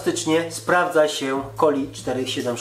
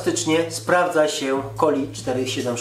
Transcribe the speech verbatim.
Fantastycznie sprawdza się Koli cztery siedem sześć.